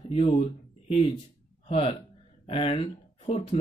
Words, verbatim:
your, his, her, and fourth